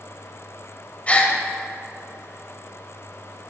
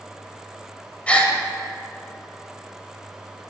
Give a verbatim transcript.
(no speech)